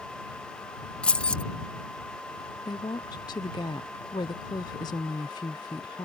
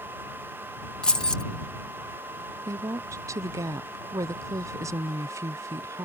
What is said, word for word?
They walked to the gap, where the cliff is only a few feet high.